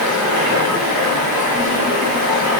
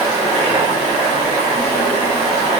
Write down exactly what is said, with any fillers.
(no speech)